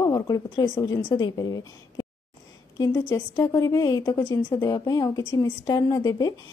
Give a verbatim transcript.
बरकोली पत्र ये सब जिनस दे पारिबे किंतु चेष्टा करेंगे यहीतक जिनस देवाई आउ किछि मिष्टान्न देबे